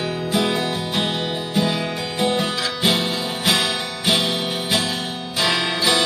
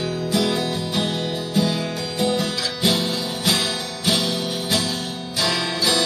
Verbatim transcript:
(no speech)